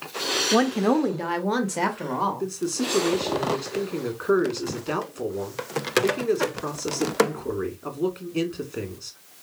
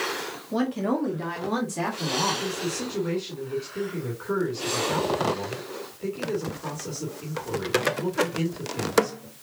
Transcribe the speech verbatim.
One can only die once, after all. It's the situation in which thinking occurs is a doubtful one. Thinking is a process of inquiry, of looking into things.